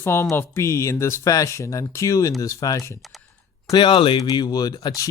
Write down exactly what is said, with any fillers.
form of P in this fashion and Q in this fashion, clearly we would achieve